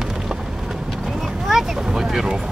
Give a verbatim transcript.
Блокировка.